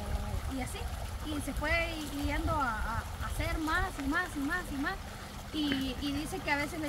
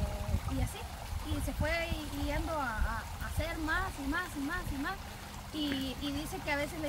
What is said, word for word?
y así, y se fue yendo a, a hacer más y más y más y más, y, y dice que a veces le